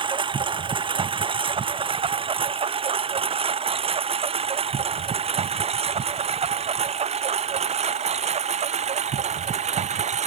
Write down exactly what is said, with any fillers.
(no speech)